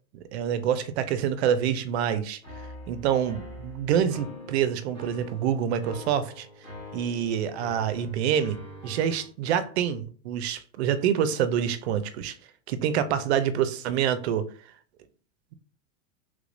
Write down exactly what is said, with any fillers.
É um negócio que está crescendo cada vez mais. Então, grandes empresas como, por exemplo, Google, Microsoft e a I B M já, já tem os já tem processadores quânticos que têm capacidade de processamento